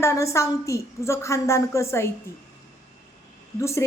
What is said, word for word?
खानदान सांगती तुझं खानदान कसं आहे ती. दुसरे